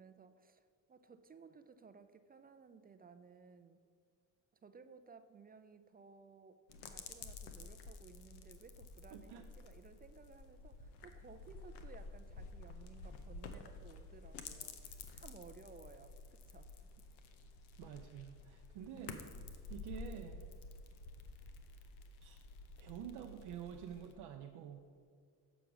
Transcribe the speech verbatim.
그래서 아, 저 친구들도 저렇게 편안한데 나는 저들보다 분명히 더 가지거나 더 노력하고 있는데 왜 더 불안해하지? 막 이런 생각을 하면서 또 거기서도 약간 자기 연민과 번뇌가 또 오더라고요. 참 어려워요. 그쵸? 맞아요. 근데 이게 배운다고 배워지는 것도 아니고